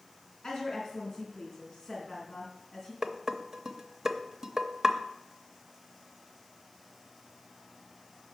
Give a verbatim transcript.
As your excellency pleases, said Bangla, as he...